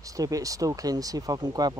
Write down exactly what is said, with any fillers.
Let's do a bit of stalking and see if I can grab one.